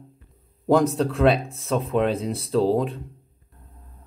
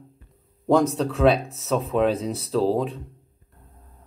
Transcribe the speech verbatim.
Once the correct software is installed,